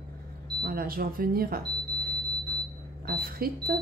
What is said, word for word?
Voilà, je vais en venir à frites.